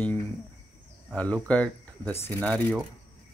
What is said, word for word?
Uh, look at the scenario